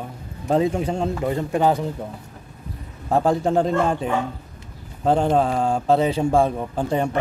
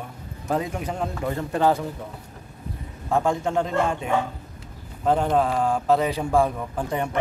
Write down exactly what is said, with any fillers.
Bali itong isang, isang pirasong to, papalitan na rin natin para uh, para siyang bago, pantay ang